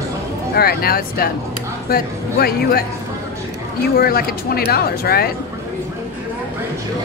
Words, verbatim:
All right, now it's done. But what you you were like at twenty dollars, right?